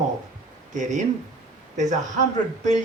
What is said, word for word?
getting, there's a hundred billion